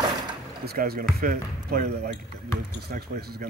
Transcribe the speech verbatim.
this guy's gonna fit, the player that like this next place is gonna